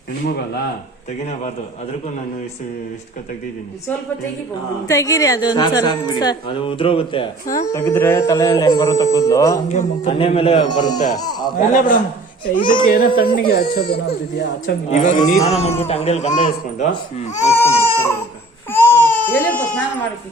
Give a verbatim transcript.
ಹೆಣ್ಮಗಲ್ಲ ತೆಗಿನಬಾರ್ದು, ಅದ್ರಕ್ಕೂ ನಾನು ಇಷ್ಟು ಇಷ್ಟು ತೆಗ್ದಿದ್ದೀನಿ. ಸ್ವಲ್ಪ ತೆಗೀರಿ, ಅದು ಉದ್ರೋಗುತ್ತೆ. ತೆಗೆದ್ರೆ ತಲೆಯಲ್ಲಿ ಹೆಂಗ್ ಬರುತ್ತೆ ಕೂದಲು ಹಣ್ಣೆ ಮೇಲೆ ಬರುತ್ತೆ. ಇದಕ್ಕೆ ಏನೋ ತಣ್ಣಗೆ ಹಚ್ಚೋದು ಅಂತಿದ್ಯಾ? ಇವಾಗ ಸ್ನಾನ ಮಾಡ್ಬಿಟ್ಟು ಅಂಗಡಿಯಲ್ಲಿ ಗಂಧ ಇಸ್ಕೊಂಡು ಸ್ನಾನ ಮಾಡಿ